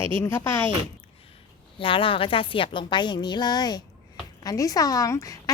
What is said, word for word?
ใส่ดินเข้าไปแล้วเราก็จะเสียบลงไปอย่างนี้เลยอันที่สอง